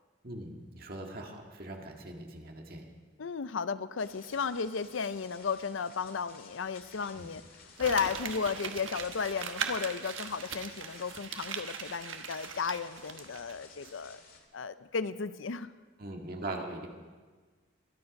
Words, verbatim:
嗯，你说的太好了，非常感谢你今天的建议。嗯，好的，不客气。希望这些建议能够真的帮到你，然后也希望你未来通过这些小的锻炼，能获得一个更好的身体，能够更长久的陪伴你的家人跟你的这个呃，跟你自己。嗯，明白了，我一定